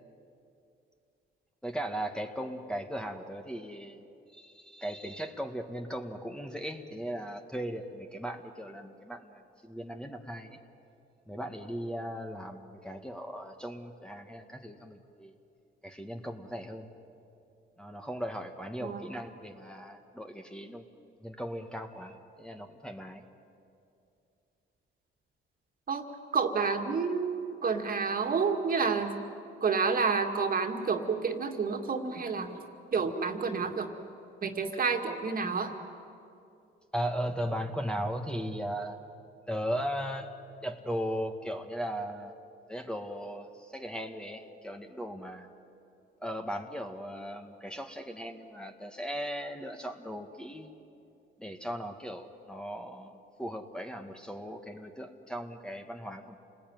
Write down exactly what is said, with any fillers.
Với cả là cái công cái cửa hàng của tớ thì cái tính chất công việc nhân công nó cũng dễ, thế nên là thuê được mấy cái bạn như kiểu là mấy cái bạn mà sinh viên năm nhất năm hai ấy, mấy bạn ấy đi à, làm mấy cái kiểu ờ, trông cửa hàng hay là các thứ cho mình thì cái phí nhân công nó rẻ hơn, nó nó không đòi hỏi quá nhiều kỹ Vâng. năng để mà đội cái phí nông nhân công lên cao quá, thế nên là nó cũng thoải mái. Ơ, cậu bán quần áo, nghĩa là quần áo là có bán kiểu phụ kiện các thứ nữa không, hay là kiểu bán quần áo kiểu mấy cái style kiểu như nào á? À, ờ, tớ bán quần áo thì à, tớ à, nhập đồ kiểu như là tớ nhập đồ second hand về ấy, kiểu những đồ mà ờ, bán kiểu ờ, một cái shop second hand, nhưng mà tớ sẽ lựa chọn đồ kỹ để cho nó kiểu nó phù hợp với cả một số cái đối tượng trong cái văn hóa của mình.